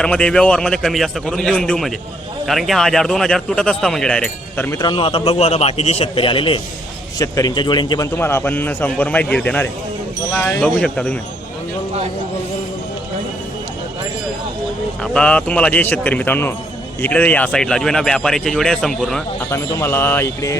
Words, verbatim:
मध्ये व्यवहारमध्ये कमी जास्त करून देऊन देऊ म्हणजे, कारण की हजार दोन हजार तुटत असता म्हणजे डायरेक्ट. तर मित्रांनो आता बघू आता बाकीचे शेतकरी आलेले शेतकऱ्यांच्या जोड्यांचे पण तुम्हाला आपण संपूर्ण माहिती देणार आहे, बघू शकता तुम्ही. आता तुम्हाला जे शेतकरी मित्रांनो इकडे या साईडला जे ना व्यापाऱ्याचे जोडे आहेत संपूर्ण, आता मी तुम्हाला इकडे